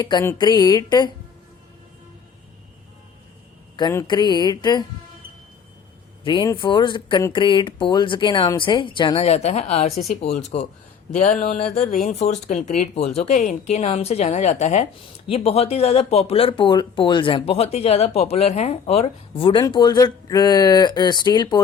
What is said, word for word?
Concrete concrete reinforced concrete poles के नाम से जाना जाता है आरसीसी पोल्स को। They are known as the reinforced concrete poles. Okay, इनके नाम से जाना जाता है। ये बहुत ही ज़्यादा पॉपुलर पोल पोल्स हैं, बहुत ही ज़्यादा पॉपुलर हैं। और वुडन पोल्स और स्टील पोल्स